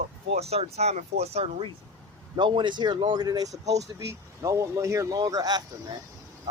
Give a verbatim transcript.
for a certain time and for a certain reason. No one is here longer than they're supposed to be. No one here longer after, man.